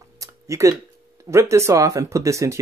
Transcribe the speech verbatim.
you could rip this off and put this into